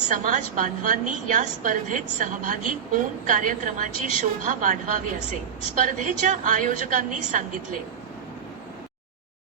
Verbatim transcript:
समाज बांधवांनी या स्पर्धेत सहभागी होऊन कार्यक्रमाची शोभा वाढवावी असे स्पर्धेच्या आयोजकांनी सांगितले.